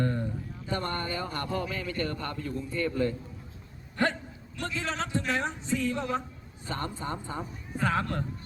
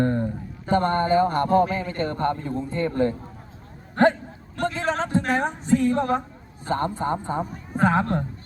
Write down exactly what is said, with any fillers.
ถ้ามาแล้วหาพ่อแม่ไม่เจอพาไปอยู่กรุงเทพเลยเฮ้ยเมื่อกี้เรานับถึงไหนวะสี่ป่ะวะสามสามสามสามเหรอ